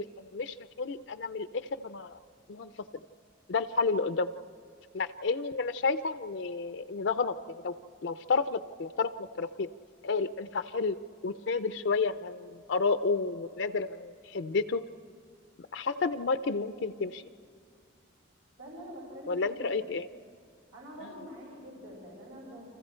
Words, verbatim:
مش هتقول انا من الاخر انا منفصل. ده الحل اللي قدامهم، مع اني انا شايفه ان ان ده غلط. يعني لو لو في طرف لو طرف من الطرفين قال انا هحل وتنازل شويه عن ارائه وتنازل عن حدته، حسب الماركت ممكن تمشي. لا لا انا بتكلم ولا انت رايك ايه؟ انا برضه معاكي جدا، لان انا